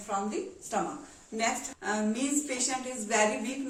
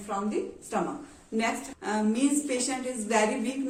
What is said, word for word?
from the stomach. Next, uh, means patient is very weak.